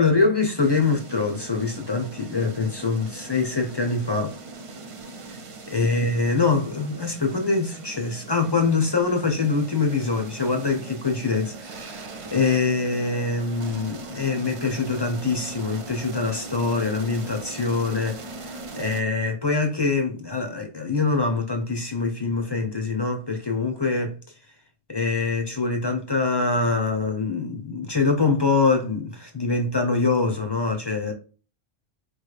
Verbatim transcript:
Allora, io ho visto Game of Thrones, l'ho visto tanti, eh, penso sei sette anni fa. E no, aspetta, quando è successo? Ah, quando stavano facendo l'ultimo episodio, cioè guarda che coincidenza. Ehm, E, mi è piaciuto tantissimo, mi è piaciuta la storia, l'ambientazione. E poi anche, allora, io non amo tantissimo i film fantasy, no? Perché comunque eh, ci vuole tanta... cioè dopo un po' diventa noioso, no? Cioè,